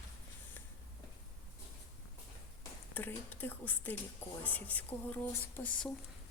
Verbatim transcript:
Триптих у стилі косівського розпису.